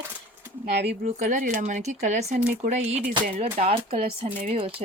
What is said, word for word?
Navy blue colour. ఇలా మనకి colours అన్నీ కూడా ఈ డిజైన్లో డార్క్ కలర్స్ అనేవి వచ్చాయి.